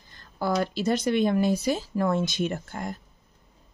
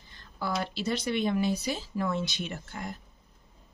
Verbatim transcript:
और इधर से भी हमने इसे नौ इंच ही रखा है।